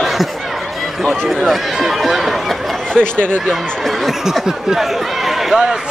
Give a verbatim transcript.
Beş dəqiqə yanmış.